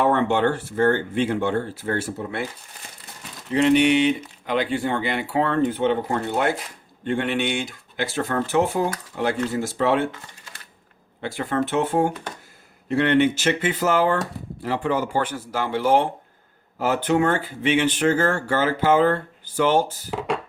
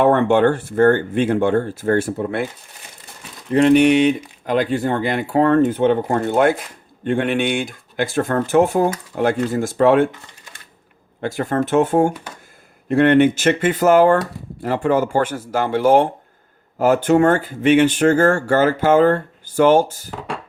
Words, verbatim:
Flour and butter. It's very vegan butter. It's very simple to make. You're going to need, I like using organic corn. Use whatever corn you like. You're going to need extra firm tofu. I like using the sprouted extra firm tofu. You're going to need chickpea flour, and I'll put all the portions down below. Uh, turmeric, vegan sugar, garlic powder, salt,